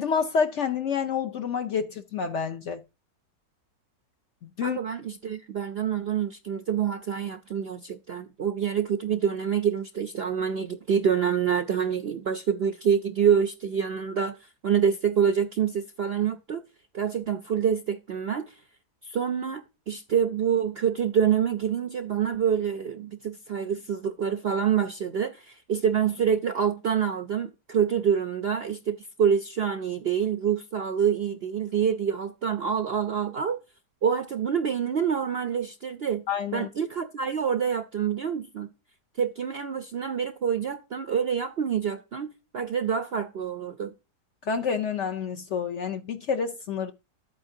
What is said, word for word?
Dedim asla kendini yani o duruma getirtme bence. Dün Kanka ben işte Berdan'la olan ilişkimizde bu hatayı yaptım gerçekten. O bir yere kötü bir döneme girmişti. İşte Almanya'ya gittiği dönemlerde hani başka bir ülkeye gidiyor işte yanında ona destek olacak kimsesi falan yoktu. Gerçekten full destektim ben. Sonra işte bu kötü döneme girince bana böyle bir tık saygısızlıkları falan başladı. İşte ben sürekli alttan aldım. Kötü durumda. İşte psikolojisi şu an iyi değil. Ruh sağlığı iyi değil diye diye alttan al al al al. O artık bunu beyninde normalleştirdi. Ben aynen. ilk hatayı orada yaptım biliyor musun? Tepkimi en başından beri koyacaktım. Öyle yapmayacaktım. Belki de daha farklı olurdu. Kanka en önemlisi o. Yani bir kere sınır